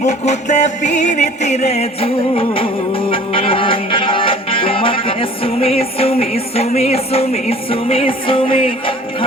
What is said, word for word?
মুকুতে পিরিতিরে জুই তোমাকে সুমি সুমি সুমি সুমি সুমি সুমি